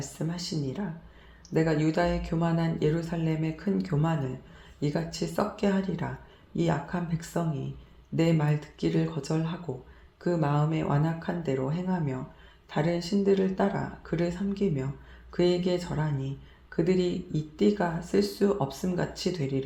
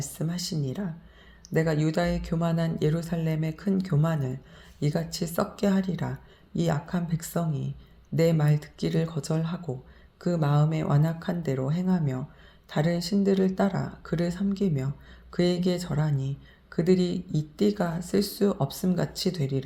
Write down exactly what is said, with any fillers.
말씀하시니라. 내가 유다의 교만한 예루살렘의 큰 교만을 이같이 썩게 하리라. 이 악한 백성이 내 말 듣기를 거절하고 그 마음에 완악한 대로 행하며 다른 신들을 따라 그를 섬기며 그에게 절하니 그들이 이 띠가 쓸 수 없음같이 되리라.